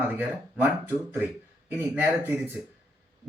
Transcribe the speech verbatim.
അധികാരം one two three. ഇനി നേരെ തിരിച്ച്